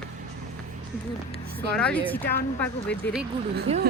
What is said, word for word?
घर अलि छिटो आउनु पाएको भए धेरै गुड हुन्थ्यो।